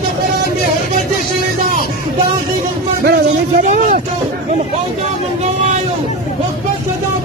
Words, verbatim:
Mira,